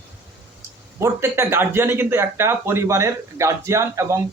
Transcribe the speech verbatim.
প্রত্যেকটা গার্জিয়ানই কিন্তু একটা পরিবারের গার্জিয়ান এবং